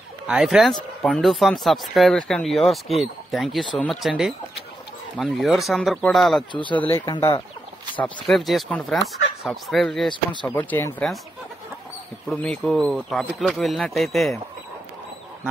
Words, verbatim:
Hi friends, పండు form subscribers and viewers కి thank you so much అండి. మన వ్యూవర్స్ అందరూ కూడా అలా చూసి వదిలేకుండా సబ్స్క్రైబ్ చేసుకోండి ఫ్రెండ్స్. సబ్స్క్రైబ్ చేసుకొని సపోర్ట్ చేయండి ఫ్రెండ్స్. ఇప్పుడు మీకు టాపిక్ లోకి వెళ్ళినట్టయితే